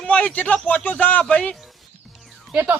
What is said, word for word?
મોય કેટલો પહોંચ્યો જા ભાઈ એ તો